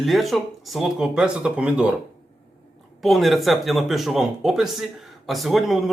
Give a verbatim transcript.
Лечо солодкого перцю та помідор. Повний рецепт я напишу вам в описі, а сьогодні ми будемо